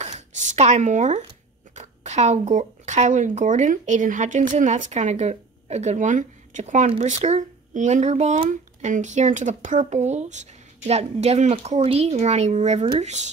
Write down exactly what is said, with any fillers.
Sky Moore, Kyle Go Kyler Gordon, Aiden Hutchinson, that's kind of good, a good one. Jaquan Brisker, Linderbaum, and here into the purples, you got Devin McCourty, Ronnie Rivers,